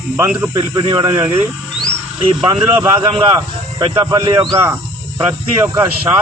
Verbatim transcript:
బంద్కు పిలుపునివ్వడం జరిగింది। ఈ బంద్లో భాగంగా పెద్దపల్లి యొక్క ప్రతి ఒక్క షాప్